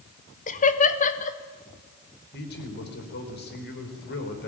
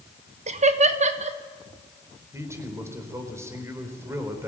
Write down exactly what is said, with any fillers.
He too must have felt a singular thrill at that.